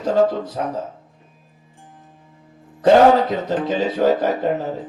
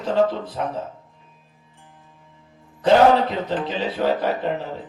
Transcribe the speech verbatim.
कीर्तनातून सांगा. करावं ना कीर्तन, केल्याशिवाय काय करणार आहे.